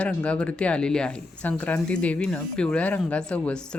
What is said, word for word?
रंगावरती आलेली आहे. संक्रांती देवीनं पिवळ्या रंगाचं वस्त्र